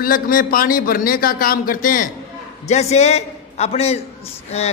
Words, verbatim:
गुल्लक में पानी भरने का काम करते हैं। जैसे अपने